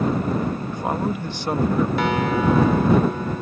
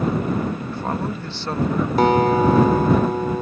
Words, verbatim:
He followed his son River.